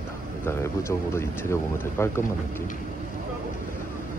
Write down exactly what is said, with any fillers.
일단 외부적으로 인테리어 보면 되게 깔끔한 느낌.